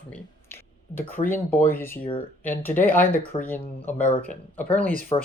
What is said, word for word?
for me. The Korean boy is here, and today I'm the Korean American. Apparently he's first